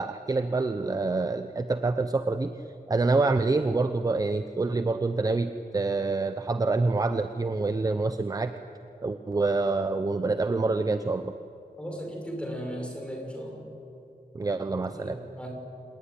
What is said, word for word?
احكي لك بقى ال- الحته بتاعت السفر دي، انا ناوي اعمل ايه. وبرضه بقى يعني انت تقول لي برضه انت ناوي ت- تحضر انهي معادله فيهم وايه اللي مناسب معاك، و- ونبقى نتقابل المره اللي جايه ان شاء الله. خلاص اكيد جدا، يعني استناك ان شاء الله. يلا مع السلامه. مع